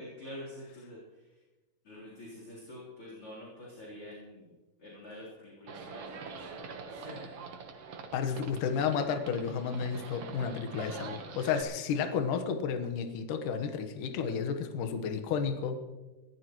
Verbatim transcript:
Eh, claro, sí, entonces, realmente dices esto, pues no, no pasaría en, en una de las películas favoritas. Parce, es que usted me va a matar, pero yo jamás me he visto una película de Saw. O sea, sí, sí la conozco por el muñequito que va en el triciclo y eso que es como súper icónico.